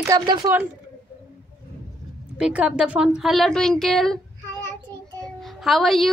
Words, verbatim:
Pick up the phone. Pick up the phone. Hello, Twinkle. Hello, Twinkle. How are you?